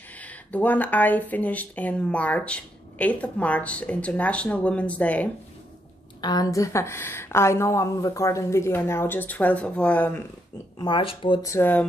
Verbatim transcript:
The one I finished in March, eighth of March, International Women's Day. And uh, I know I'm recording video now just twelfth of um, March, but um,